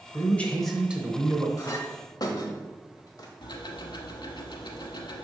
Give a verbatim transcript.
Scrooge hastened to the window of the closet.